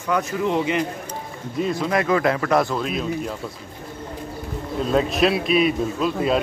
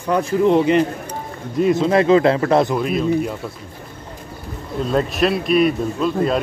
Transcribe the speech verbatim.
साथ शुरू हो गए जी, सुना है कोई टाइम पटास हो रही है उनकी आपस में इलेक्शन की। बिल्कुल तैयारी